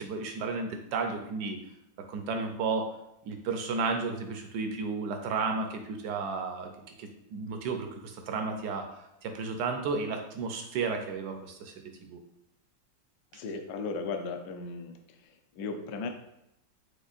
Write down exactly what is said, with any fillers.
se vuoi riesci ad andare nel dettaglio, quindi raccontarmi un po' il personaggio che ti è piaciuto di più, la trama che più ti ha, che, che, il motivo per cui questa trama ti ha, ti ha preso tanto e l'atmosfera che aveva questa serie tivù. Sì, allora guarda, ehm, io premetto